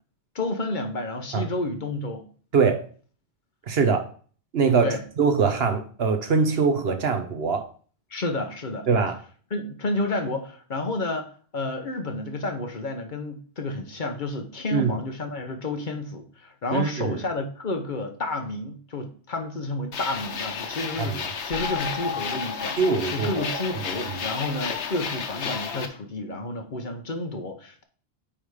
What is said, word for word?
州分两半，然后西啊，周与东周。对，是的，那个春对，秋和汉，呃，春秋和战国，是的，是的。对吧？春春秋战国，然后呢，呃，日本的这个战国时代呢，跟这个很像，就是天皇就嗯相当于是周天子，然后手嗯下的各个大名，就他们自称为大名啊，就其实是啊，其实就是诸侯的意思啊，对对就各个对，诸侯，然后呢各自掌管一块土地，然后呢互相争夺，